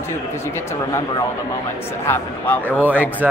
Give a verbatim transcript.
too, because you get to remember all the moments that happened while we were well, filming. Exactly.